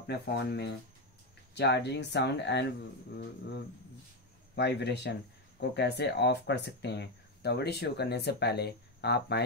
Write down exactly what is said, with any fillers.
अपने फ़ोन में charging sound and vibration को कैसे ऑफ कर सकते हैं। तो वीडियो शुरू करने से पहले आप